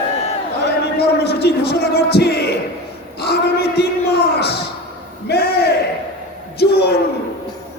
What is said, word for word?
আগামী কর্মসূচি ঘোষণা করছি। আগামী তিন মাস মে, জুন,